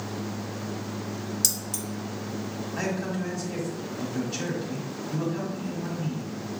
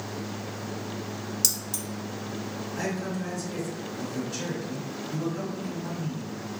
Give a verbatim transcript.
I have come to ask if, of your charity, you will help me in my need.